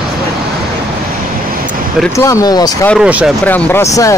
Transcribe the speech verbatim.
Реклама у вас хорошая, прям бросает.